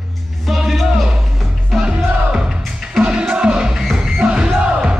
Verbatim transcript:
Só de novo, só de novo.